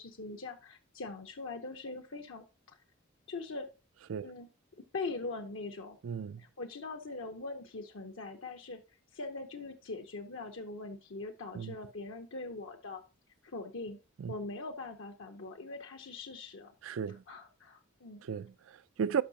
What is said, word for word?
事情，你这样讲出来都是一个非常，就是是嗯悖论那种。嗯我知道自己的问题存在，但是现在就是解决不了这个问题，又导致了别人对我的否定，我没有办法反驳，因为它是事实。是嗯是，就这